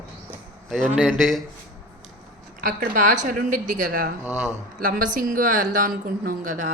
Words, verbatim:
అవన్నీ ఏంటి? అక్కడ బాగా చలి ఉండిద్ది కదా, లంబసింగ్ వెళ్దాం అనుకుంటున్నాం కదా.